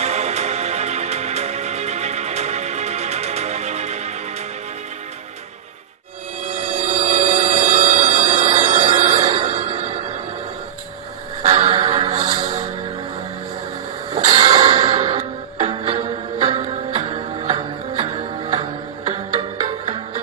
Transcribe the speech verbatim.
(no speech)